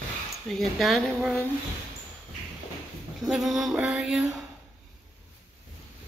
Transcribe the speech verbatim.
your dining room, living room area.